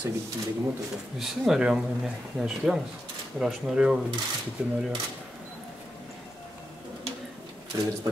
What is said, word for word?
Bėgimų tokia. Visi norėjom laimėti, ne aš vienas. Ir aš norėjau, visi kiti norėjo. Treneris